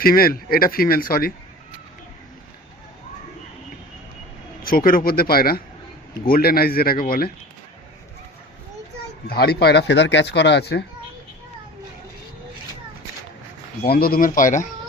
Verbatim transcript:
Female, এটা female, sorry. চোখের ওপর দিয়ে পায়রা, গোল্ডেন আইস যেটাকে বলে, ধাড়ি পায়রা, ফেদার ক্যাচ করা আছে, বন্ধ দুমের পায়রা।